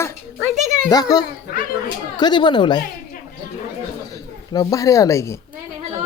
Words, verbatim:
दाखव कधी बनवलाय भारी आलाय की